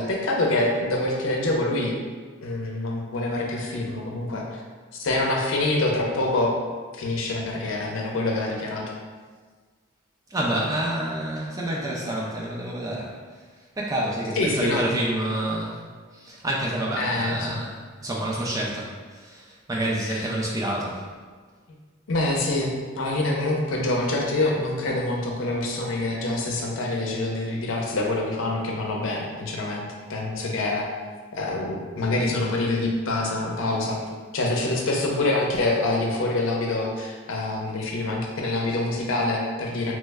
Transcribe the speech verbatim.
Peccato che da quel che leggevo lui mh, non vuole fare più film, comunque se non ha finito tra poco finisce la carriera, almeno quello che ha dichiarato. Ah, ma eh, sembra interessante, lo devo vedere. Peccato sì, che sì, spesso sì, no. il film, anche se vabbè, eh, eh, insomma, la sua scelta. Magari si sentono ispirato. Beh sì, alla fine comunque poi giovane, certo io non credo molto a quelle persone che già a sessanta anni decidono di ritirarsi da quello che fanno, che vanno bene, sinceramente. Penso che eh, magari sono periodi di pausa, pausa. Cioè succede spesso pure anche al di fuori dell'ambito eh, dei film, anche nell'ambito musicale, per dire